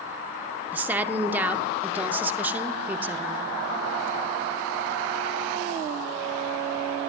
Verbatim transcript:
A saddening doubt, a dull suspicion creeps over me.